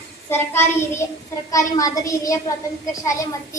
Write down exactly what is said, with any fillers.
ಸರ್ಕಾರಿ ಹಿರಿಯ ಸರ್ಕಾರಿ ಮಾದರಿ ಹಿರಿಯ ಪ್ರಾಥಮಿಕ ಶಾಲೆ ಮತ್ತು